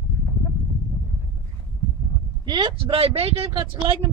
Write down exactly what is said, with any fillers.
Jetzt, draai je beet even, gaat ze gelijk naar